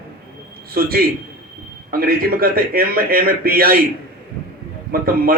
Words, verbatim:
सूची अंग्रेजी में कहते एम एम पी आई मतलब